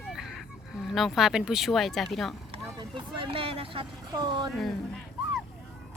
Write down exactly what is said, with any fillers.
น้องฟ้าเป็นผู้ช่วยจ้ะพี่น้องเราเป็นผู้ช่วยแม่นะคะทุกคน